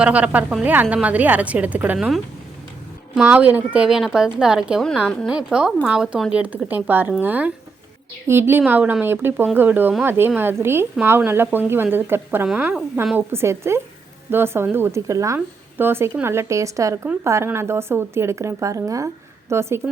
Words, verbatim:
கொரகொரப்பாக இருக்கும் இல்லையா, அந்த மாதிரி அரைச்சி எடுத்துக்கிடணும். மாவு எனக்கு தேவையான பதத்தில் அரைக்கவும் நான் இப்போது மாவை தோண்டி எடுத்துக்கிட்டேன் பாருங்கள். இட்லி மாவு நம்ம எப்படி பொங்க விடுவோமோ அதே மாதிரி மாவு நல்லா பொங்கி வந்ததுக்கப்புறமா நம்ம உப்பு சேர்த்து தோசை வந்து ஊற்றிக்கிடலாம். தோசைக்கும் நல்ல டேஸ்ட்டாக இருக்கும். பாருங்கள், நான் தோசை ஊற்றி எடுக்கிறேன் பாருங்கள். தோசைக்கும்